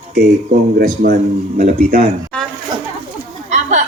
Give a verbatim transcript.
kay Congressman Malapitan. Ako, ako